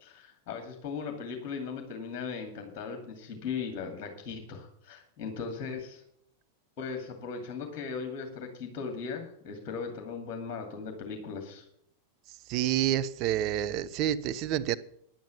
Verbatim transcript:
A veces pongo una película y no me termina de encantar al principio y la, la quito. Entonces, pues aprovechando que hoy voy a estar aquí todo el día, espero aventarme un buen maratón de películas. Sí, este, sí, te- sí te entiendo.